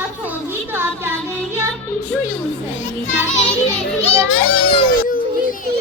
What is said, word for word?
आप होंगी तो आप क्या करेंगे, आप टिश्यू यूज करेंगे।